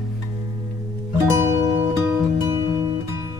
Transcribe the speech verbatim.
(no speech)